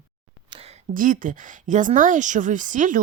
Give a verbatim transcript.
Діти, я знаю, що ви всі